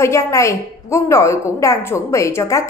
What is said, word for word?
Thời gian này, quân đội cũng đang chuẩn bị cho các